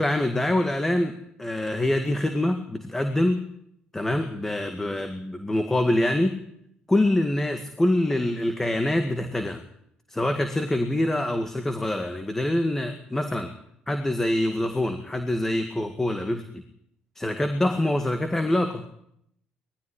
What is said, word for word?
بشكل عام الدعاية والإعلان آه، هي دي خدمة بتتقدم تمام ب- ب- بمقابل يعني كل الناس كل ال- الكيانات بتحتاجها، سواء كانت شركة كبيرة أو شركة صغيرة، يعني بدليل إن مثلا حد زي فودافون، حد زي كوكاكولا، بيبسي، شركات ضخمة وشركات عملاقة